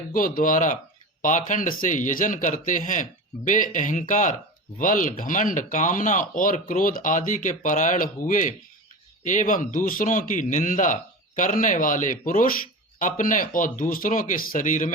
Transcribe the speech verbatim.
यज्ञों द्वारा पाखंड से यजन करते हैं वे अहंकार, बल, घमंड, कामना और क्रोध आदि के परायण हुए एवं दूसरों की निंदा करने वाले पुरुष अपने और दूसरों के शरीर में